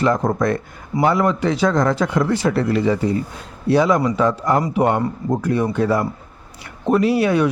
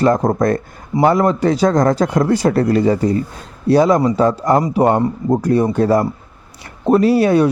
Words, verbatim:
लाख रुपये मालमत्तेच्या घराच्या खरेदीसाठी दिले जातील. याला म्हणतात आम तो आम गुटलियों के दाम. कोणी या योजने